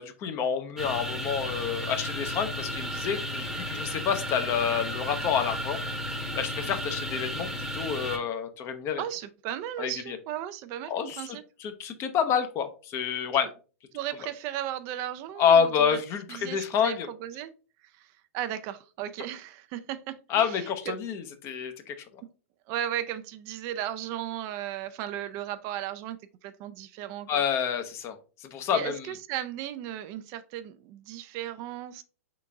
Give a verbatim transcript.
Du coup, il m'a emmené à un moment, heu, acheter des fringues parce qu'il me disait: «Vu que je sais pas si tu as le le rapport à l'argent, bah, je préfère t'acheter des vêtements plutôt, heu, te rémunérer, Ah, quoi, c'est pas mal avec des aussi. billets». Ouais, ouais, c'est pas mal Oh, comme c'ét principe. c'ét c'était pas mal, quoi, c'est Tu ouais, c'était tu aurais pas mal. préféré avoir de l'argent Ah, ou tu bah, aurais vu le prix refusé des ce qu'il t'avait fringues proposé? Ah d'accord, OK. Ah, mais quand je te Que dis, c'était c'était quelque chose, hein. Ouais, ouais, comme tu le disais, l'argent, heu, enfin, le le rapport à l'argent était complètement différent, quoi. Ouais, c'est ça. C'est pour Et ça est-ce que même ça a amené une, heu, une certaine différence